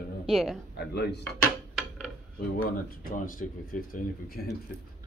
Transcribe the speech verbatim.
Yeah. At least. We wanted to try and stick with fifteen if we can.